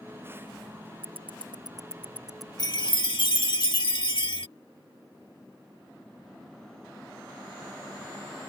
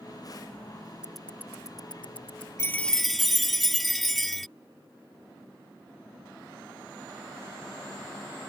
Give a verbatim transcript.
(no speech)